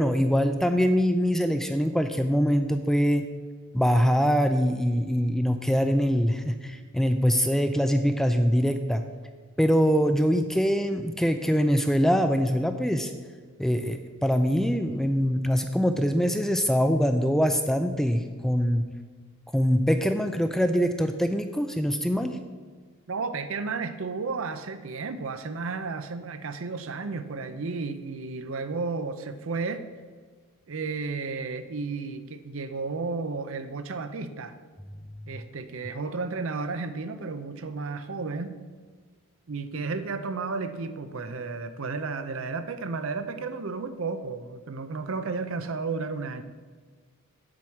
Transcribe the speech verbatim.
No, igual también mi, mi selección en cualquier momento puede bajar y, y- y- y no quedar en el, en el puesto de clasificación directa. Pero yo vi que, que, que Venezuela, Venezuela pues eh, para mí en- hace como tres meses estaba jugando bastante con, con Peckerman, creo que era el director técnico, si no estoy mal. No, Peckerman estuvo hace tiempo, hace más, hace más- casi dos años por allí y luego se fue eh, y que- llegó el Bocha Batista, este, que es otro entrenador argentino, pero mucho más joven y que es el que ha tomado el equipo pues, eh, después de la, de la era Peckerman. La era Peckerman duró muy poco, no, no creo que haya alcanzado a durar un año.